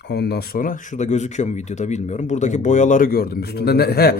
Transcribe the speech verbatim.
Ondan sonra şurada gözüküyor mu videoda bilmiyorum. Buradaki hmm. boyaları gördüm üstünde. Ne, he,